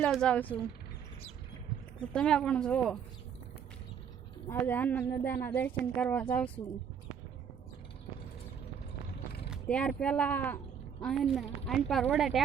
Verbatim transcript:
જાઉં છું તો તમે પણ જુઓ. આજે આનંદ દાદાના દર્શન કરવા જાઉં છું. ત્યાર પહેલાં અહીં આનપા રોડે